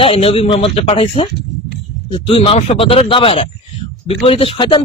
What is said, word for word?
নবী মুহাম্মদকে পাঠাইছে যে তুই মানব সভ্যতার দাবায় রাখ, বিপরীতে শয়তান